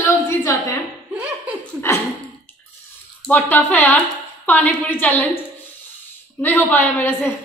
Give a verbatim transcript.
लोग जीत जाते हैं। बहुत टफ है यार पानी पूरी चैलेंज, नहीं हो पाया मेरे से।